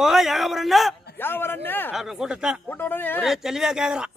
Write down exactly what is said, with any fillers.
யாகபுரம்னா யாகபுரம்னே அப்படி கூட்டத்தான் கூட்ட உடனே ஒரே தெளிவா கேக்குறான்.